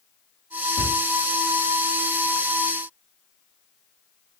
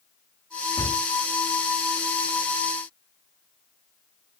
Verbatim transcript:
(no speech)